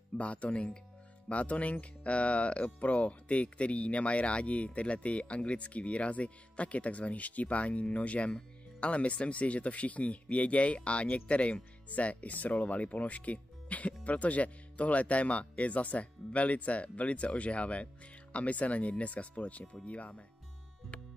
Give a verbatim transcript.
Batoning. Batoning uh, pro ty, kteří nemají rádi tyhle ty anglické výrazy, tak je takzvaný štípání nožem. Ale myslím si, že to všichni vědějí a některým se i srolovaly ponožky. Protože tohle téma je zase velice, velice ožehavé a my se na něj dneska společně podíváme.